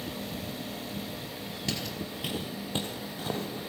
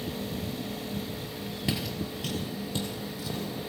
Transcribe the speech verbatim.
(no speech)